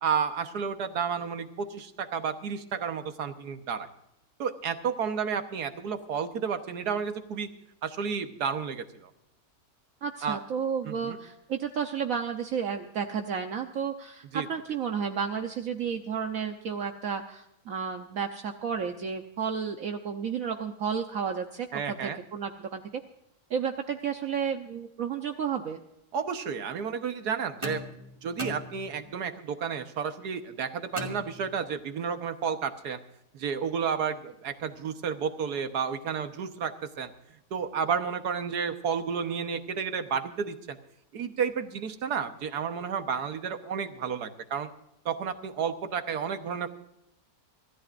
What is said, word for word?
আ আসলে ওটার দাম আনুমানিক ৳পঁচিশ টাকা বা ৳ত্রিশ টাকা র মতো সামথিং দাঁড়ায়। তো এত কম দামে আপনি এতগুলো ফল খেতে পারছেন, এটা আমার কাছে খুবই আসলেই দারুণ লেগেছিল। আ আচ্ছা তো ব হুম, হুম। এটা তো আসলে বাংলাদেশে এক দেখা যায় না। তো জি, আপনার জি, কি জি। মনে হয় বাংলাদেশে যদি এই ধরনের কেউ একটা আ ব্যবসা করে যে ফল এরকম বিভিন্ন রকম ফল খাওয়া যাচ্ছে হ্যাঁ, কোথাও হ্যাঁ। থেকে কোনো একটা দোকান থেকে। এই ব্যাপারটা কি আসলে উম গ্রহণযোগ্য হবে? অবশ্যই। আমি মনে করি কি জানেন? যে যদি আপনি একদম একটা দোকানে সরাসরি দেখাতে পারেন না বিষয়টা যে বিভিন্ন রকমের ফল কাটছেন, যে ওগুলো আবার একটা জুসের বোতলে বা ওইখানেও জুস রাখতেছেন। তো আবার মনে করেন যে ফলগুলো নিয়ে, নিয়ে কেটে, কেটে বাটিতে দিচ্ছেন। এই টাইপের জিনিসটা না যে আমার মনে হয় বাঙালিদের অনেক ভালো লাগবে। কারণ তখন আপনি অল্প টাকায় অনেক ধরনের